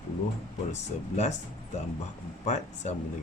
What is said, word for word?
sepuluh per sebelas tambah empat sama dengan